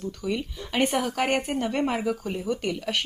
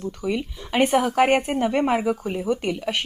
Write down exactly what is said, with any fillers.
होईल आणि सहकार्याचे नवे मार्ग खुले होतील अशी